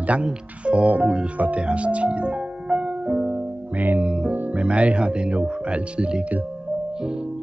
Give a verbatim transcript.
langt forud for deres tid. Men med mig har det nu altid ligget.